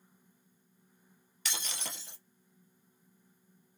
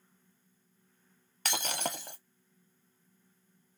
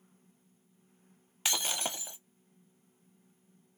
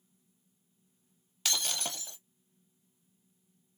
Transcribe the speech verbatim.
(no speech)